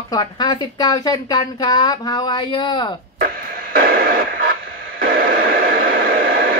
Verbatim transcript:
พลอตห้าสิบเก้าเช่นกันครับ How are you